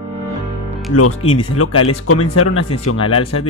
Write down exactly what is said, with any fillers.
Los índices locales comenzaron ascensión al alza